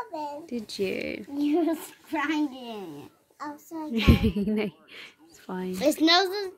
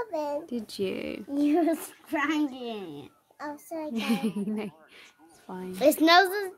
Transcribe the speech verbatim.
open. Did you? You were crying. I'm so sorry. No, it's fine. It smells